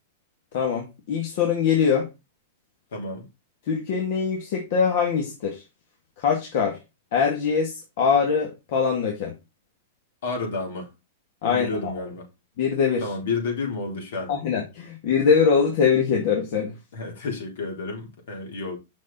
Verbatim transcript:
Tamam. İlk sorun geliyor. Tamam. Türkiye'nin en yüksek dağı hangisidir? Kaçkar, Erciyes, Ağrı, Palandöken. Ağrı Dağı mı? Bunu Aynen. biliyordum galiba. Bir de bir. Tamam, birde bir mi oldu şu an? Aynen. Bir de bir oldu. Tebrik ediyorum seni. Teşekkür ederim. Ee, iyi oldu.